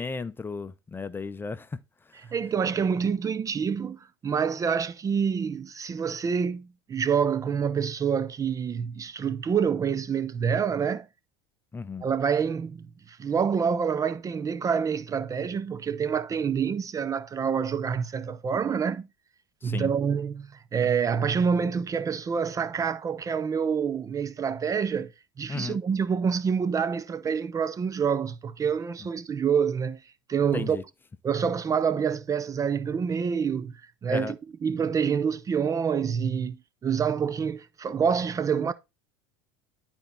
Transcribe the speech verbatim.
dentro, né, daí já Então, acho que é muito intuitivo, mas eu acho que se você joga com uma pessoa que estrutura o conhecimento dela, né? Uhum. Ela vai, logo, logo, ela vai entender qual é a minha estratégia, porque eu tenho uma tendência natural a jogar de certa forma, né? Sim. Então, é, a partir do momento que a pessoa sacar qual que é o meu, minha estratégia, Uhum. dificilmente eu vou conseguir mudar a minha estratégia em próximos jogos, porque eu não sou estudioso, né? Tenho, tô- Entendi. eu sou acostumado a abrir as peças ali pelo meio, né? Tem Aham. que ir protegendo os peões e usar um pouquinho. fa- Gosto de fazer alguma